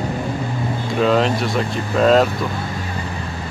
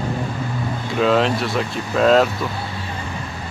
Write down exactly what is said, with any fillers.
grandes aqui perto.